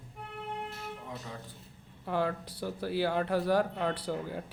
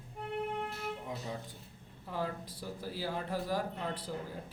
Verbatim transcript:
आठ आठ सौ आठ सौ तो ये आठ हज़ार आठ सौ हो गया।